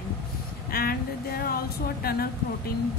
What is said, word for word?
and there are also a tunnel protein